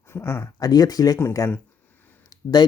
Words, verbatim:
อ่าอันนี้ก็ทีเล็กเหมือนกันได